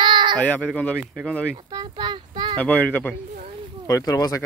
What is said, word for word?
Allá, vete con David, vete con David. Papá, papá. Ahí voy ahorita pues. Ahorita lo voy a sacar.